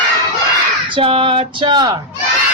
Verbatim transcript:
cha cha